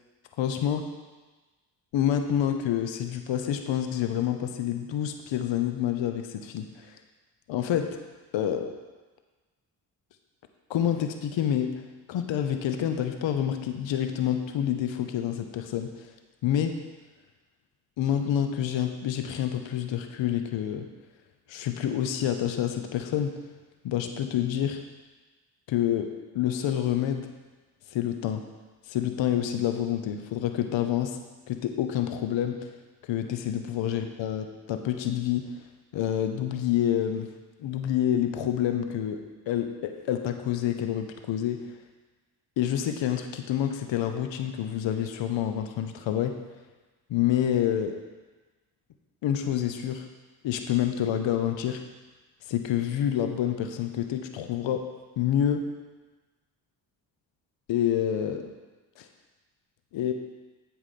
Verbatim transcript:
Franchement, maintenant que c'est du passé, je pense que j'ai vraiment passé les douze pires années de ma vie avec cette fille. En fait, euh, comment t'expliquer, mais quand t'es avec quelqu'un, t'arrives pas à remarquer directement tous les défauts qu'il y a dans cette personne. Mais maintenant que j'ai un- j'ai pris un peu plus de recul et que je suis plus aussi attaché à cette personne, bah je peux te dire que le seul remède, c'est le temps. C'est le temps et aussi de la volonté. Il faudra que tu avances, que tu aucun problème, que tu essaies de pouvoir gérer ta, ta petite vie, euh, d'oublier euh, d'oublier les problèmes que elle, elle t'a causé, qu'elle aurait pu te causer. Et je sais qu'il y a un truc qui te manque, c'était la routine que vous aviez sûrement en rentrant du travail. Mais euh, une chose est sûre, et je peux même te la garantir, c'est que vu la bonne personne que tu es, tu trouveras mieux et, euh, et